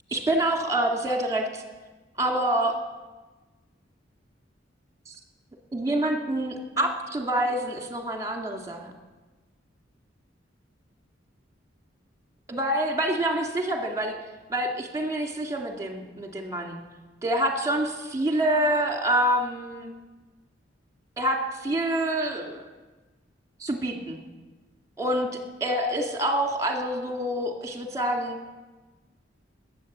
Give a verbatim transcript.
Ich bin auch, äh, sehr direkt, aber jemanden abzuweisen ist noch mal 'ne andere Sache. Weil weil ich mir auch nicht sicher bin, weil weil ich bin mir nicht sicher mit dem mit dem Mann. Der hat schon viele, ähm er hat viel zu bieten. Und er ist auch also so, ich würde sagen